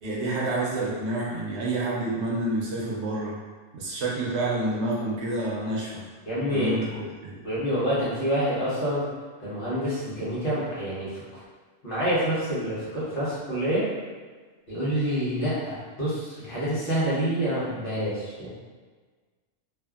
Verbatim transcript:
هي دي حاجة عايزة إقناع، يعني أي حد يتمنى إنه يسافر برّه، بس شكل فعلًا دماغهم كده ناشفة، يا زي ما ابني أنت قُلت كده. يا ابني والله كان في واحد أصلًا كان مهندس ميكانيكا م يعني في ك معايا في نفس ال في ك في نفس الكلية، بيقول لي: "لأ، بُص الحاجات السهلة دي أنا ما باحبهاش."